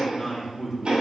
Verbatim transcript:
Nine.